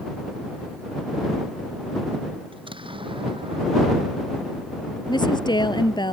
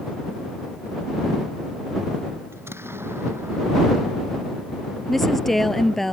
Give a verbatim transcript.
Missus Dale and Belle